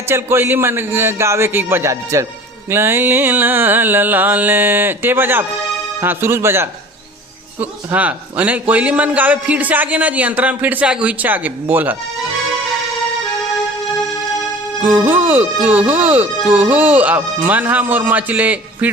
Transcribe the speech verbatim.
चल कोयली मन गावे के बजा दे चल ते बजा हाँ शुरू से बजा हाँ नहीं कोयली मन गावे फिर से आगे ना जी अंतरा में फिर से आगे हुई आगे बोल है कुहू कुहू कुहू अब मन हा मोर मचले फिर